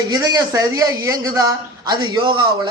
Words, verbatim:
இதயம் சரியா இயங்குதா? அது யோகாவில்